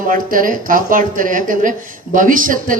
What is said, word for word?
ಮಾಡ್ತಾರೆ, ಕಾಪಾಡ್ತಾರೆ. ಯಾಕಂದ್ರೆ ಭವಿಷ್ಯದಲ್ಲಿ